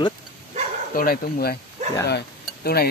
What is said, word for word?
Tô này tô mười. Dạ. Rồi. Tô này